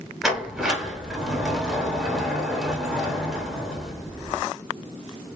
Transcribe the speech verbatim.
(no speech)